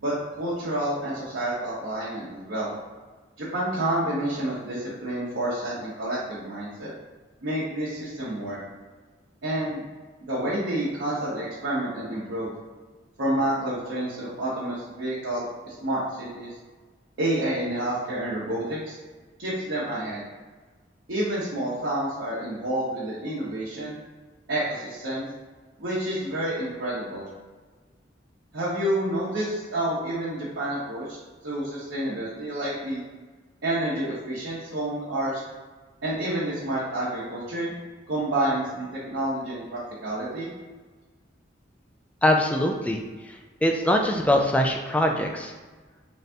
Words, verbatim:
but cultural and societal alignment as well. Japan's combination of discipline, foresight, and collective mindset make this system work. And the way they constantly experiment and improve, from maglev trains to autonomous vehicles, smart cities, A I in healthcare and robotics, keeps them ahead. Even small towns are involved in the innovation ecosystems, which is very incredible. Have you noticed how even Japan approach to sustainability, like the energy efficient home hours and even the smart agriculture, combines the technology and practicality? Absolutely. It's not just about flashy projects.